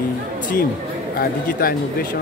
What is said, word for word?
The team at Digital Innovation